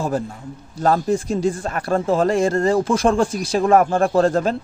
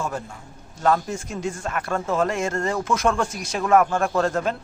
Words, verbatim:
হবেন না। Lumpy skin disease আক্রান্ত হলে এর যে উপসর্গ চিকিৎসাগুলো আপনারা করে যাবেন।